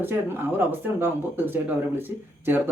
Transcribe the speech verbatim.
തീർച്ചയായിട്ടും ആ ഒരു അവസ്ഥ ഉണ്ടാകുമ്പോൾ തീർച്ചയായിട്ടും അവരെ വിളിച്ച് ചേർത്ത്